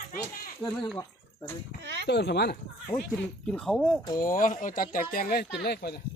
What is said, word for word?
เกินไม่ยังก่อนเกินสมานอ่ะโอ้ยกินกินเขาโอ้เออจัดแจกแจงเลยกินเลยก่อน